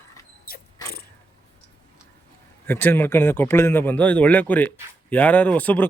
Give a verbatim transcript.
Exchange ಮಾಡ್ಕೊಂಡಿದ್ದೆ, ಕೊಪ್ಪಳದಿಂದ ಬಂದು. ಇದು ಒಳ್ಳೆ ಕುರಿ. ಯಾರು ಹೊಸಬ್ರು